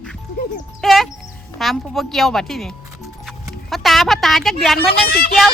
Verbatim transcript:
เอ๊ะถามผู้บ่เกี่ยวบัดที่นี่พ่อตาพ่อตาจักเดือนเพิ่นยังสิเกี่ยว